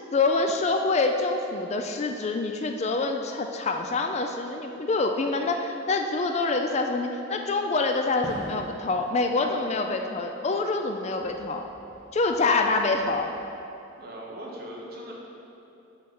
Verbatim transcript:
责问社会政府的失职，你却责问厂厂商的失职，你不就有病吗？那那如果都是雷克萨斯问题，那中国雷克萨斯怎么没有被偷？美国怎么没有被偷？欧洲怎么没有被偷？就加拿大被偷。